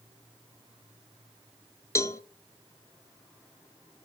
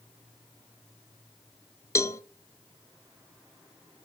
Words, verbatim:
(no speech)